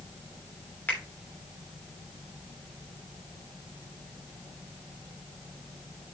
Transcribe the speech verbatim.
(no speech)